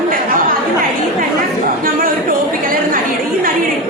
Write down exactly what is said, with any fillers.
അപ്പൊ അതിന്റെ അടിയിൽ തന്നെ നമ്മൾ ഒരു ടോപ്പിക് അല്ലെങ്കിൽ ഒരു നടിയുടെ ഈ നടിയുടെ